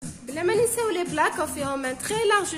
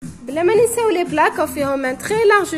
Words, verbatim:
بلا ما نساو لي بلا كافيهم ان تري لارج